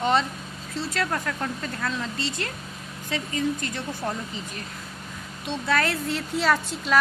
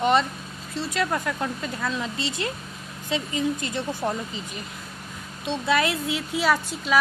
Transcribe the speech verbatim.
और future perfect count पे ध्यान मत दीजिए, सिर्फ इन चीज़ों को फॉलो कीजिए। तो गाइज़ ये थी आज की क्लास।